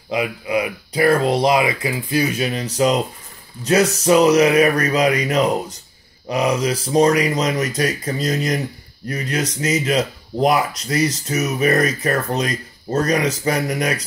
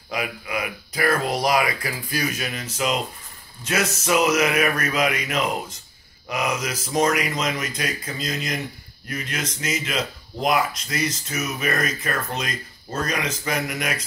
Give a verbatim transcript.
a, a terrible lot of confusion. And so, just so that everybody knows, uh, this morning when we take communion, you just need to watch these two very carefully. We're going to spend the next